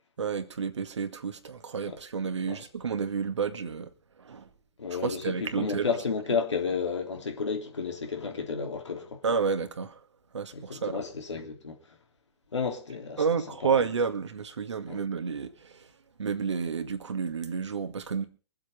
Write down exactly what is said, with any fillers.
Ouais, avec tous les P C et tout, c'était incroyable parce qu'on avait eu, je sais pas comment on avait eu le badge, euh, je crois Euh, que je c'était sais plus, avec mon l'hôtel. père, c'est mon père qui avait euh, un de ses collègues qui connaissait quelqu'un qui était à la World Cup, je crois. Ah ouais, d'accord. Ouais, c'est pour ça. Exactement, ouais, c'était ça exactement. Ah non, c'était ah, c'était sympa. Incroyable, je me souviens, mais même les, même les, du coup, le, le- le jour, parce que